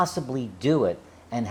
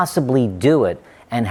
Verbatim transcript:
possibly do it